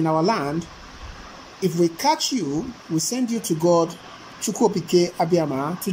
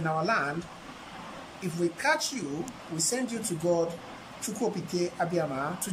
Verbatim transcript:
in our land, if we catch you, we send you to God, Chukwuokike Abiama, to